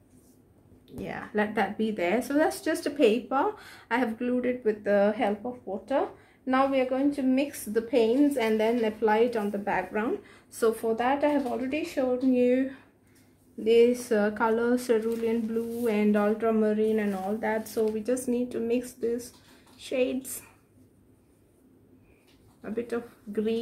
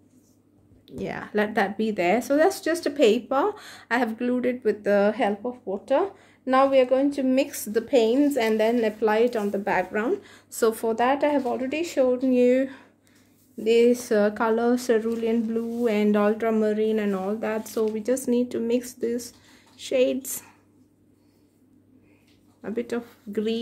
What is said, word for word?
Yeah, let that be there. So that's just a paper. I have glued it with the help of water. Now we are going to mix the paints and then apply it on the background. So for that I have already shown you this uh, color, cerulean blue and ultramarine and all that. So we just need to mix these shades, a bit of green.